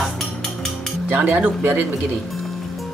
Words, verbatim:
Jangan diaduk, biarin begini.